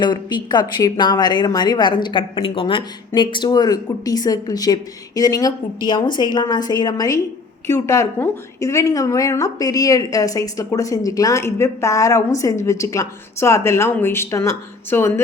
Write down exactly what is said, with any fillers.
ஒரு peacock shape நான் வரைகிற மாதிரி வரைஞ்சி கட் பண்ணிக்கோங்க. நெக்ஸ்ட்டு ஒரு குட்டி சர்க்கிள் ஷேப். இதை நீங்கள் குட்டியாகவும் செய்யலாம், நான் செய்கிற மாதிரி க்யூட்டாக இருக்கும். இதுவே நீங்கள் வேணும்னா பெரிய சைஸில் கூட செஞ்சுக்கலாம், இதுவே பேராகவும் செஞ்சு வச்சுக்கலாம். ஸோ அதெல்லாம் உங்கள் இஷ்டம் தான். ஸோ வந்து